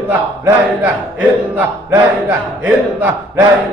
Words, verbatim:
illallah, la ilaha illallah, la ilaha illallah, la